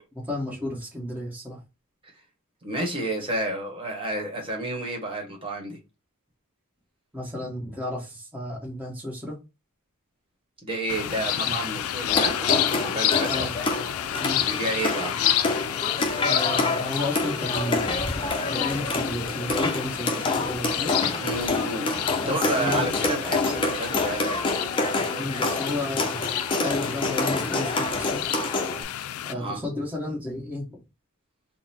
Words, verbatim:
مطاعم مشهورة في اسكندرية الصراحة. ماشي. سا... اساميهم ايه بقى المطاعم دي؟ مثلا تعرف آه، البان سويسرا. ده ايه ده مطعم مشهور هناك في بني سويف اه. ده؟ مم. بيبيع ايه بقى؟ آه، هو أصلا كان آه، أيام الكلية كان في القاهرة وكده. دول على كده تحس ان هم يعني. مم، بس هو أول بقى أيام الكلية في قصاد. آه، اه. قصاد دي مثلا زي إيه؟